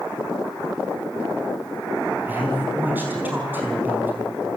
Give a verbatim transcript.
I have much to talk to you about.